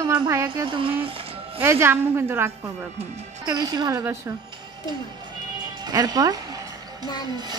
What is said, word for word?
তোমার ভাইয়াকে তুমি এই যে আম্মু কিন্তু রাগ করবে এখন, কে বেশি ভালোবাসো? এরপর